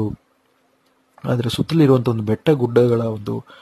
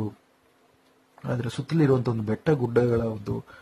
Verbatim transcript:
ಅದರ ಸುತ್ತಲಿರುವಂತಹ ಒಂದು ಬೆಟ್ಟ ಗುಡ್ಡಗಳ ಒಂದು